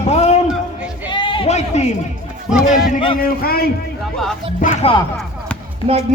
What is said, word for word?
Pound, white team. Cruel binigay ngayon kay Baka. Nag